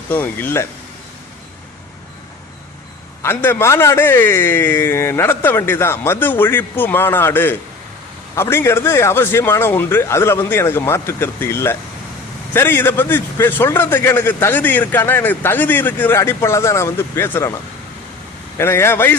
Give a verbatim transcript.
இல்லை. அந்த மாநாடு நடத்த வேண்டியதான். மது ஒழிப்பு மாநாடு அப்படிங்கிறது அவசியமான ஒன்று. அதுல வந்து எனக்கு மாற்று கருத்து இல்லை. சரி, இதை பத்தி சொல்றதுக்கு எனக்கு தகுதி இருக்கானா? எனக்கு தகுதி இருக்கிற அடிப்படையில் தான் நான் வந்து பேசுறேன். ஏன்னா என் வயசு